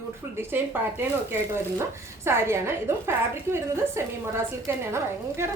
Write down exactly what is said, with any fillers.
Beautiful design pattern ഒക്കെ ആയിട്ട് വരുന്ന സാരിയാണ്. ഇതും ഫാബ്രിക് വരുന്നത് സെമി മൊറ സിൽക്ക് തന്നെയാണ്. ഭയങ്കര